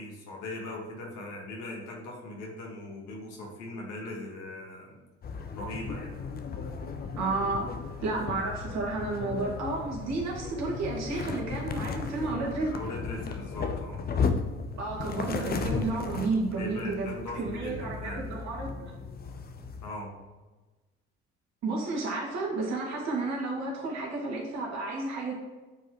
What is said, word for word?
السعودية بقى وكده، فبيبقى إنتاج ضخم جدا وبيبقوا صارفين مبالغ آه، رهيبة يعني. اه لا ما اعرفش صراحه انا الموضوع. اه مش دي نفس تركي آل الشيخ اللي كان معاه في فيلم اولاد رزق؟ أولاد رزق بالظبط. اه اه كان برضه الانتاج بتاعه رهيب رهيب بيبقى إنتاج بجد، ضخم كميه جدا حاجات فعلا. اتدمرت. اه بص مش عارفه، بس انا حاسه ان انا لو هدخل حاجه في العيد فهبقى عايزه حاجه